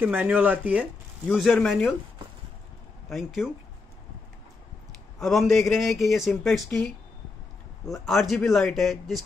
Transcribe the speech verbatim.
Manual आती है, user manual. Thank you. अब हम देख रहे हैं कि ये सिंपेक्स की आरजीबी लाइट है जिस